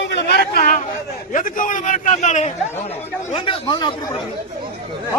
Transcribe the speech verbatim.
உங்களை மிரட்டா எதுக்கு உங்களை மிரட்டா இருந்தாலே உங்களை முதல்ல அப்படி